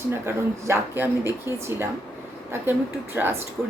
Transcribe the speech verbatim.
না, কারণ যাকে আমি দেখিয়েছিলাম তাকে আমি একটু ট্রাস্ট করি।